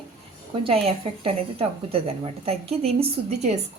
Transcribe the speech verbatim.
కొంచెం ఆ ఎఫెక్ట్ అనేది తగ్గుతుంది అనమాట. తగ్గి దీన్ని శుద్ధి చేసుకో